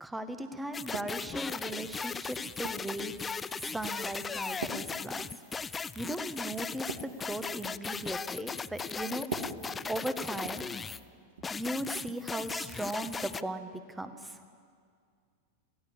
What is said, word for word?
Quality time nourishes relationships the way sunlight nourishes plants. You don't notice the growth immediately, but you know, over time, you see how strong the bond becomes.